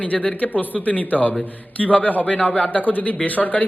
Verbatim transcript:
নিজেদেরকে প্রস্তুতি নিতে হবে কিভাবে হবে না হবে। আর দেখো যদি বেসরকারি